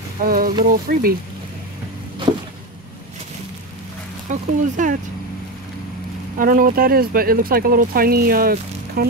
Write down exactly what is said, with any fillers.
a little freebie. How cool is that? I don't know what that is, but it looks like a little tiny uh, condom.